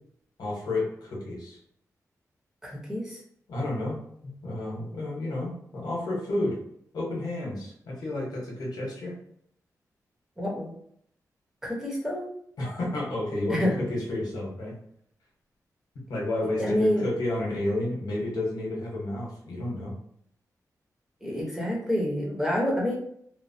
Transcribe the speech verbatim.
Offer it cookies. I don't know. Uh, well, you know, offer it food. Open hands. I feel like that's a good gesture. Okay, you want the cookies for yourself, right? Like, why waste I a good mean, cookie on an alien? Maybe it doesn't even have a mouth. You don't know. e exactly, but I would I mean